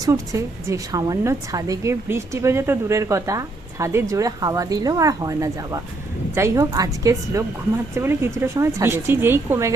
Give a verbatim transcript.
ছুটছে যে সামান্য ছাদে গিয়ে বৃষ্টি ভেজে তো দূরের কথা, ছাদের জোরে হাওয়া দিলেও আর হয় না যাওয়া। যাই হোক, আজকের শ্লোক ঘুমাচ্ছে বলে কিছুটা সময় বৃষ্টি যেই কমে